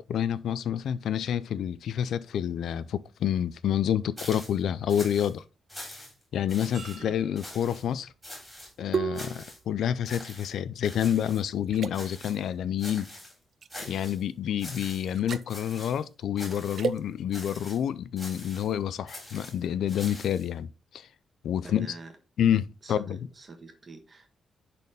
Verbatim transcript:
والله هنا في مصر مثلا، فأنا شايف ال- في فساد في ال- في في في منظومة الكورة كلها أو الرياضة. يعني مثلا تلاقي الكورة في مصر آه، كلها فساد في فساد، إذا كان بقى مسؤولين أو إذا كان إعلاميين. يعني بي بي بيعملوا القرار غلط وبيبرروه بيبرروه اللي هو يبقى صح. ما- ده, ده, ده مثال يعني. وفي نفس. أنا امم اتفضل. صديق صديقي